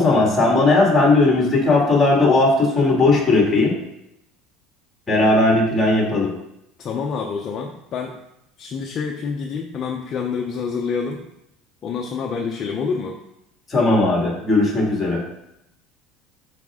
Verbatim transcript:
O zaman sen bana yaz, ben de önümüzdeki haftalarda o hafta sonunu boş bırakayım. Beraber bir plan yapalım. Tamam abi, o zaman. Ben şimdi şey yapayım, gideyim. Hemen bir planlarımızı hazırlayalım. Ondan sonra haberleşelim, olur mu? Tamam abi. Görüşmek üzere.